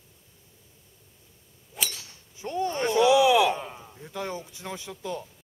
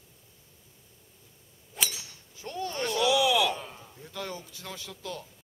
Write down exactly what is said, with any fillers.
よ。出たよ、口直しちょっと。